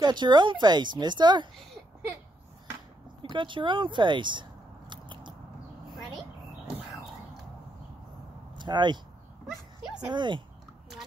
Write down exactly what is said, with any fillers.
got your own face, mister. You got your own face. Ready? Hi. Hi.